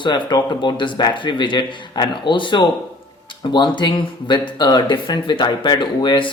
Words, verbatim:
So I've talked about this battery widget, and also one thing with uh, different with iPad O S